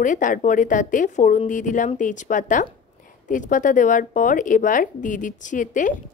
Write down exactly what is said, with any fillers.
করে তারপরে তাতে ফোড়ন দিয়ে দিলাম তেজপাতা। তেজপাতা দেওয়ার পর এবার দিয়ে দিচ্ছি এতে